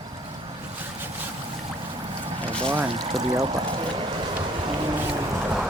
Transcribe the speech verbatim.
บ้านตัวเดียวปะ